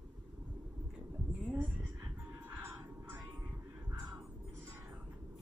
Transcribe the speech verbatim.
Yeah.